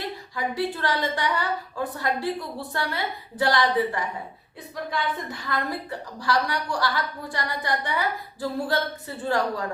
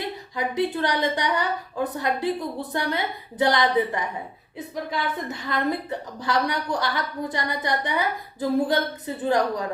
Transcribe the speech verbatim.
हड्डी चुरा लेता है और उस हड्डी को गुस्सा में जला देता है। इस प्रकार से धार्मिक भावना को आहत पहुंचाना चाहता है जो मुगल से जुड़ा हुआ